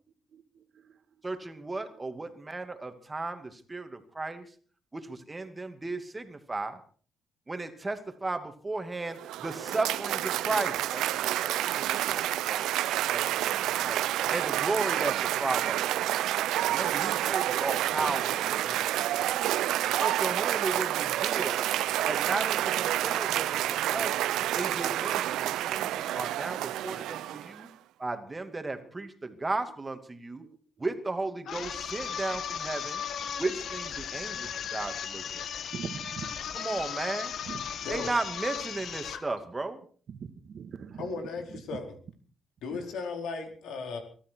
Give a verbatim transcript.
Searching what or what manner of time the Spirit of Christ, which was in them, did signify, when it testified beforehand the sufferings of Christ and the glory that should follow. Remember, he takes all power. But to whom it was revealed, as not unto themselves, are now reported unto you by them that have preached the gospel unto you, with the Holy Ghost sent down from heaven, which things the angels desire to look at. Come on, man. They not mentioning this stuff, bro. I want to ask you something. Do it sound like uh,